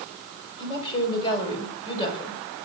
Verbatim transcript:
I'm up here in the gallery, you deaf.